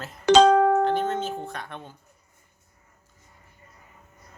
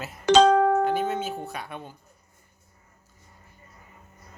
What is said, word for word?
อันนี้ไม่มีขู่ขาครับผม